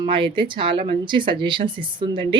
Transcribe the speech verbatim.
అమ్మాయి అయితే చాలా మంచి సజెషన్స్ ఇస్తుందండి.